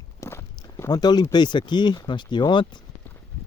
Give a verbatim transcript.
Ontem eu limpei isso aqui, acho que ontem.